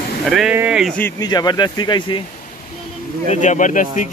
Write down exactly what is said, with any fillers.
अरे इसी इतनी जबरदस्ती कैसी, तो जबरदस्ती